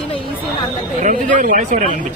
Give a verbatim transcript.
ఈ సీన్ అందరికీ